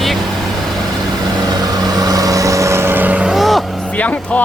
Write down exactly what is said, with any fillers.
อีกเสียงท่อ